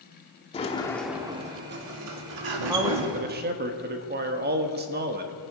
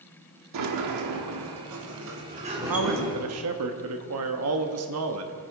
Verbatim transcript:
How is it that a shepherd could acquire all of this knowledge?